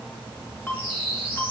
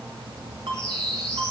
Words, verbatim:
(no speech)